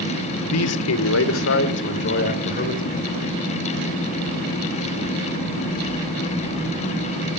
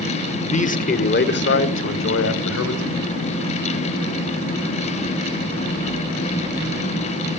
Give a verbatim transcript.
These Katie Leigh decided to enjoy after her retirement.